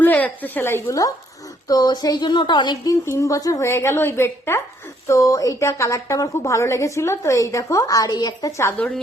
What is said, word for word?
হয়ে যাচ্ছে সেলাইগুলো, তো সেই জন্য ওটা অনেকদিন তিন বছর হয়ে গেল ওই বেডটা। তো এইটা কালারটা আমার খুব ভালো লেগেছিল। তো এই দেখো, আর এই একটা চাদর